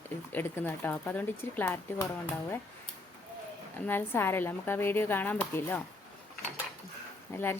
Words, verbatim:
എടുക്കുന്നത് കേട്ടോ. അപ്പോൾ അതുകൊണ്ട് ഇച്ചിരി ക്ലാരിറ്റി കുറവുണ്ടാവുമേ. എന്നാലും സാരമില്ല, നമുക്ക് ആ വീഡിയോ കാണാൻ പറ്റിയല്ലോ. എല്ലാവരും